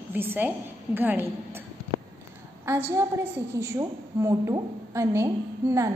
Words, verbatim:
વિષય ગણિત। આજે આપણે શીખીશું મોટું અને નાનું।